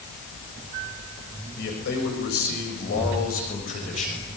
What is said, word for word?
Yet they would receive morals from tradition.